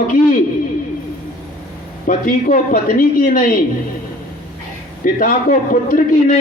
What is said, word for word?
की, पति को पत्नी की नहीं, पिता को पुत्र की नहीं।